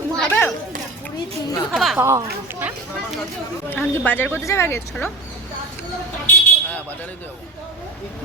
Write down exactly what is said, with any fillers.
এখন কি বাজার করতে যাবে আগে? চলো। হ্যাঁ, বাজারে যাবো।